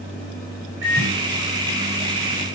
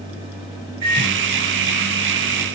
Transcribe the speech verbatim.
(no speech)